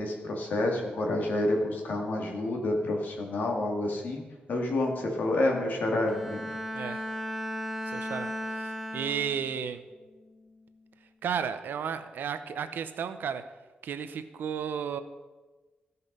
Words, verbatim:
esse processo, encorajar ele a buscar uma ajuda profissional, algo assim. É o João que você falou, é, meu xará. É, seu xará. E, cara, é, uma, é a, a questão, cara, que ele ficou